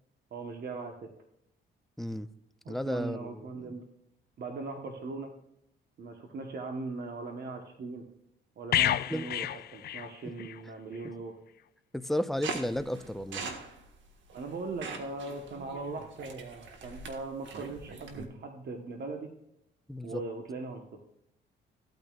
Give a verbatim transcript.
هو مش جاي معاه سكة. امم لا ده. عثمان عثمان ديمبلي. بعدين راح برشلونة، ما شفناش يا عم ولا مية وعشرين ولا مية وعشرين يورو، حتى مش مية وعشرين مليون يورو. اتصرف عليه في العلاج اكتر والله. انا بقول لك آه، كان على الله حكايه يعني، فانت ما تقارنش حد بحد ابن بلدي و- بالظبط. وتلاقينا هنصف.